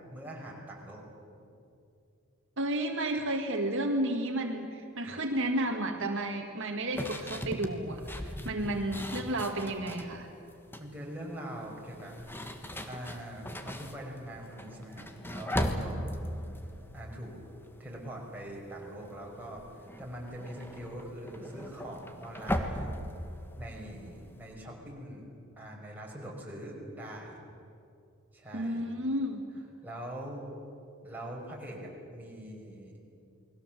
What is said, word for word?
เมื่ออาหารต่างโลกเอ้ยไม่เคยเห็นเรื่องนี้มันมันขึ้นแนะนำอ่ะแต่ไม่ไม่ไม่ได้กดเข้าไปดูอ่ะมันมันเรื่องราวเป็นยังไงคะมันเป็นเรื่องราวเกี่ยวกับอ่าคนที่ไปทำงานคนนึงใช่ไหมเราอ่าถูกเทเลพอร์ตไปต่างโลกแล้วก็แต่มันจะมีสกิลก็คือซื้อของออนไลน์ในในช้อปปิ้งอ่าในร้านสะดวกซื้อได้ใช่แล้วแล้วพระเอกเนี่ยมี